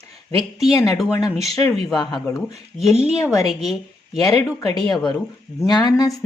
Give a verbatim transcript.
ವ್ಯಕ್ತಿಯ ನಡುವಣ ಮಿಶ್ರ ವಿವಾಹಗಳು ಎಲ್ಲಿಯವರೆಗೆ ಎರಡು ಕಡೆಯವರು ಜ್ಞಾನ